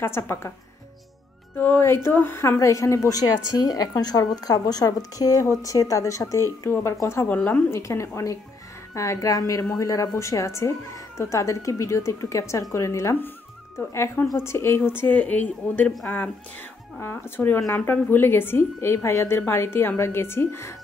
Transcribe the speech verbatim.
কাঁচা পাকা। তো এই তো আমরা এখানে বসে আছি, এখন শরবত খাবো। শরবত খেয়ে হচ্ছে তাদের সাথে একটু আবার কথা বললাম। এখানে অনেক গ্রামের মহিলারা বসে আছে, তো তাদেরকে ভিডিওতে একটু ক্যাপচার করে নিলাম। তো এখন হচ্ছে এই হচ্ছে এই ওদের সরি ওর নামটা আমি ভুলে গেছি, এই ভাইয়াদের বাড়িতেই আমরা গেছি।